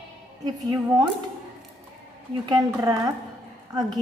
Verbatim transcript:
If you want, you can wrap again.